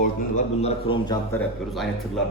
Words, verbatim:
Var. Bunlara krom jantlar yapıyoruz. Aynı tırlar